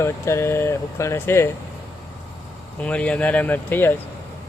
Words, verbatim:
અત્યારે હુકાણે છે ભૂંગળિયા મેરામેર થયા છે।